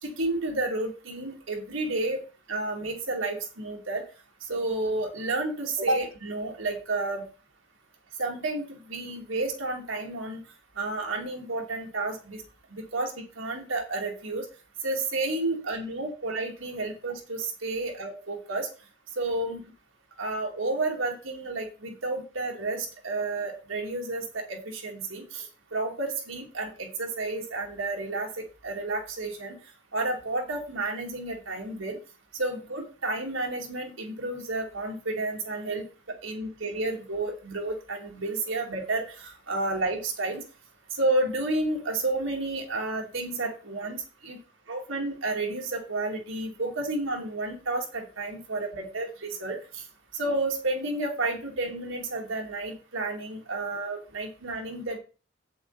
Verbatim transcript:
sticking to the routine every day uh, makes a life smoother. So learn to say no, like uh, sometimes we waste on time on uh, unimportant tasks bes- because we can't uh, refuse. So saying a no politely help us to stay uh, focused. So uh, overworking like without the rest uh, reduces the efficiency. Proper sleep and exercise and uh, relaxi- uh, relaxation are a part of managing a time well. So good time management improves the confidence and help in career go- growth and builds a better uh, lifestyles. So doing uh, so many uh, things at once, it often uh, reduce the quality. Focusing on one task at time for a better result. So spending a five to ten minutes at the night planning, uh, night planning that